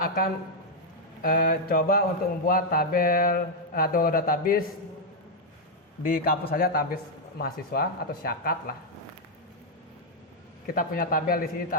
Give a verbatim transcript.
akan uh, coba untuk membuat tabel atau database di kampus saja, database mahasiswa atau syakat lah. Kita punya tabel di sini.